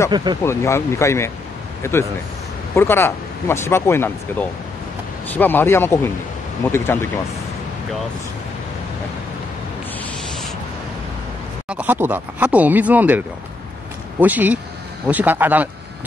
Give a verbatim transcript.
今度にかいめ、えっとですね、これから今芝公園なんですけど、芝丸山古墳にモテグちゃんと行きます。よし。なんか鳩だ。鳩お水飲んでるよ。美味しい？美味しいかなあ、ダメ。